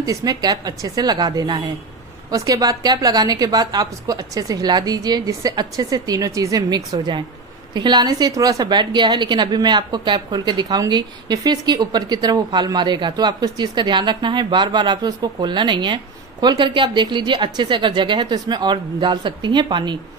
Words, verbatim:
इसमें कैप अच्छे से लगा देना है। उसके बाद कैप लगाने के बाद आप इसको अच्छे से हिला दीजिए, जिससे अच्छे से तीनों चीजें मिक्स हो जाएं। तो हिलाने से थोड़ा सा बैठ गया है, लेकिन अभी मैं आपको कैप खोल के दिखाऊंगी। ये फिश की ऊपर की तरफ उफाल मारेगा, तो आपको इस चीज का ध्यान रखना है, बार बार आपको इसको खोलना नहीं है। खोल करके आप देख लीजिए अच्छे से, अगर जगह है तो इसमें और डाल सकती हैं पानी।